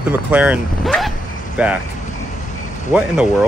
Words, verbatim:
the McLaren back. What in the world?